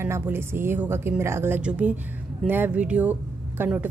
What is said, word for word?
ना भूले। इससे ये होगा कि मेरा अगला जो भी नया वीडियो का नोटिफिकेशन